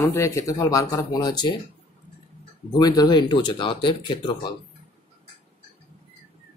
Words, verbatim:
আমাদের ক্ষেত্রফল বার করার ফর্মুলা হচ্ছে ভূমির দৈর্ঘ্য ইন্টু উচ্চতা, অতএব ক্ষেত্রফল